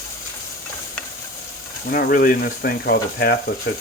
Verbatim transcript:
We're not really in this thing called the Pathless.